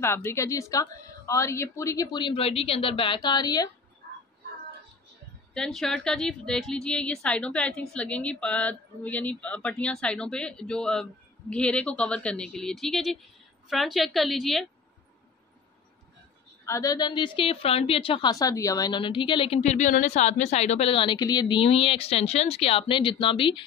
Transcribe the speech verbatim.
Fabric है जी इसका, और ये पूरी की पूरी एम्ब्रॉयडरी के अंदर बैक आ रही है। देन शर्ट का जी देख लीजिए, ये साइडों पे आई थिंक्स लगेंगी, यानी पट्टियाँ साइडों पे जो घेरे को कवर करने के लिए, ठीक है जी। फ्रंट चेक कर लीजिए, अदर देन इसके फ्रंट भी अच्छा खासा दिया हुआ है इन्होंने, ठीक है, लेकिन फिर भी उन्होंने साथ में साइडों पे लगाने के लिए दी हुई हैं एक्सटेंशंस कि आपने जितना भी